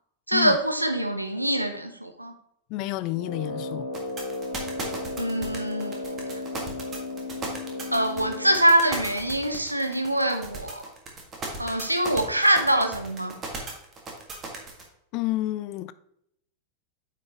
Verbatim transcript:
这个嗯，故事里有灵异的元素吗？没有灵异的元素。嗯，呃，我自杀的原因是因为我，呃，是因为我看到了什么吗？嗯，